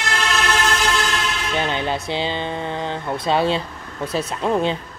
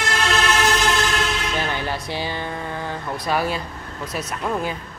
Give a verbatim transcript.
Xe này là xe hồ sơ nha, hồ sơ sẵn luôn nha.